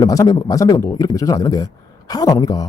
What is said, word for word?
만 삼백 원, 만 삼백 원도 이렇게 며칠 전 안 되는데 하나도 안 오니까